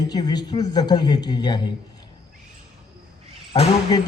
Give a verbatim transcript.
याची विस्तृत दखल घेतलेली आहे. आरोग्य